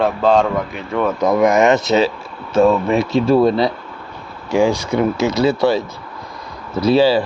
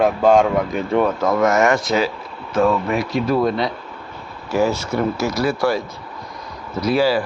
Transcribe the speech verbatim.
બાર વાગે જો તો હવે આવ્યા છે તો મેં કીધું એને કે આઈસ્ક્રીમ કંઈક લેતો જ તો લઈ આવ્યા.